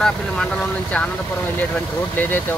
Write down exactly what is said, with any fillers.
మండలం నుంచి ఆనందపురం వెళ్ళేటువంటి రోడ్లు ఏదైతే